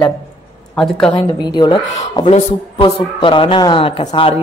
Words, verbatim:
அதுக்காக இந்த வீடியோல அவ்வளவு சூப்பர் சூப்பரான சாரி